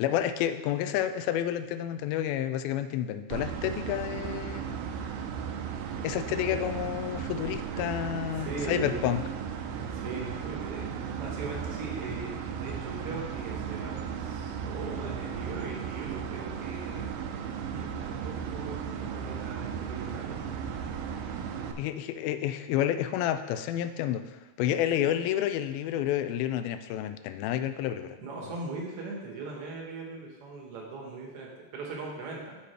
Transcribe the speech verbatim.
La- Bueno, es que como que esa, esa película entiendo, me entendido que básicamente inventó la estética de... Esa estética como futurista, Sí, cyberpunk. sí, eh, básicamente sí. eh, De hecho, creo que se lanzó en el libro y el libro creo que Y- y- Es, igual es una adaptación, yo entiendo. Porque yo he leído el libro y el libro, creo que el libro no tiene absolutamente nada que ver con la película. no, son muy diferentes. Yo también he leído el libro y son las dos muy diferentes, pero se complementan.